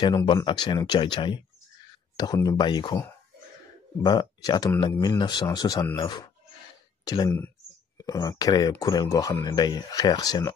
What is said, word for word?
teenu bon ak seenu caay-caay taxul ñu bàyyi ko ba ci atum nag mille neuf cent soixante-neuf ci lañ créé kuréel goo xam ne day xeex seen